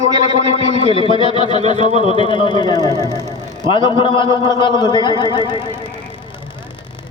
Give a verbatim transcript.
केले कोणी तीन केले पदयात्रा सगळे सोबत होते का नव्हते काय माहिती मागं पुढं मागं पुढं चालत होते का